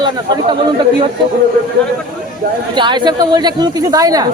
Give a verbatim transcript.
সঠিকটা বলুন তো কি হচ্ছে? আইসেফ তো বলছে কোনো কিছু দেয় না।